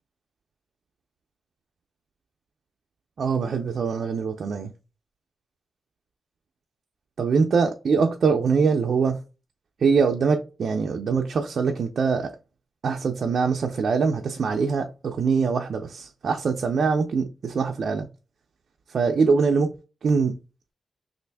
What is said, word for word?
اه، بحب طبعا الأغاني الوطنية. طب انت ايه اكتر اغنية اللي هو هي قدامك، يعني قدامك شخص قال لك انت احسن سماعة مثلا في العالم هتسمع عليها اغنية واحدة بس، فاحسن سماعة ممكن تسمعها في العالم، فايه الاغنية اللي ممكن